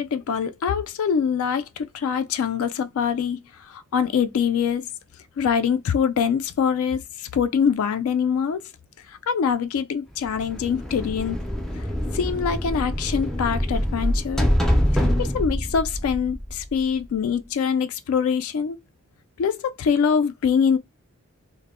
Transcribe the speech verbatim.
Nepal. I would also like to try jungle safari on A T V S, riding through dense forests, sporting wild animals, and navigating challenging terrain seem like an action-packed adventure. It's a mix of spend, speed, nature, and exploration, plus the thrill of being in